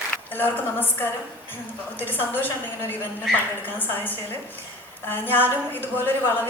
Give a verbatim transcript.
എല്ലാവർക്കും നമസ്കാരം. ഒത്തിരി സന്തോഷമുണ്ട് ഇങ്ങനെ ഒരു ഇവന്റിന് പങ്കെടുക്കാൻ സാധിച്ചതിൽ. ഞാനും ഇതുപോലൊരു വളവ്